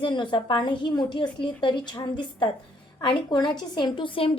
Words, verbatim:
नुसार पानं ही मोठी असली तरी छान दिसतात आणि कोणाची सेम टू सेम